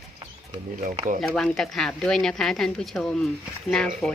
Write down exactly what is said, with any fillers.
ตอนนี้เราก็ระวังตะขาบด้วยนะคะท่านผู้ชมหน้าฝน